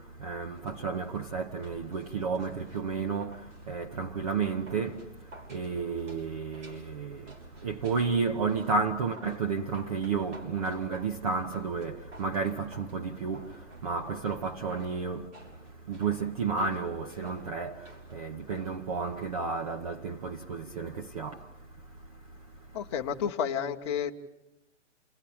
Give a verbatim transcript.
eh, faccio la mia corsetta, i miei due chilometri più o meno eh, tranquillamente, e, e poi ogni tanto metto dentro anche io una lunga distanza dove magari faccio un po' di più, ma questo lo faccio ogni due settimane o se non tre, eh, dipende un po' anche da- da- dal tempo a disposizione che si ha. Ok, ma tu fai anche